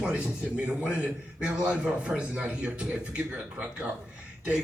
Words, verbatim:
funny, she said, me, the one in the, we have a lot of our friends are not here today, forgive me, I crack up.